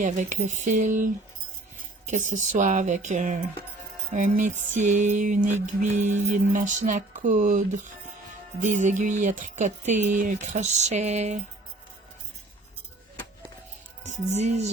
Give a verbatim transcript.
avec le fil, que ce soit avec un, un métier, une aiguille, une machine à coudre, des aiguilles à tricoter, un crochet. Tu dis,